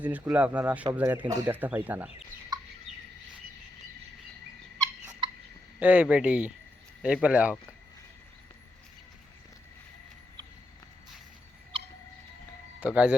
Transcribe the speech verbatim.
জিনিসগুলো আপনারা সব জায়গায় কিন্তু দেখতে পাইতা না। এই বেডি এই পেলে হোক তো গাইজ